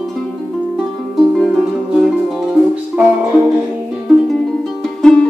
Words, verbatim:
(no speech)